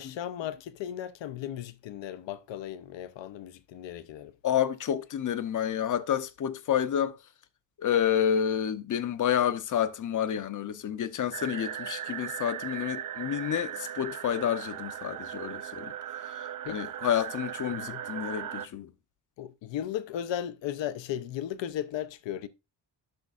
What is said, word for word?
Aşağı markete inerken bile müzik dinlerim. Bakkala inmeye falan da müzik dinleyerek inerim. Abi çok dinlerim ben ya. Hatta Spotify'da eee, benim bayağı bir saatim var yani öyle söyleyeyim. Geçen sene yetmiş iki bin saatimi ne, mi ne Spotify'da harcadım sadece öyle söyleyeyim. Hani Peki hayatımın çoğu müzik dinleyerek geçiyor. bu yıllık özel özel şey yıllık özetler çıkıyor.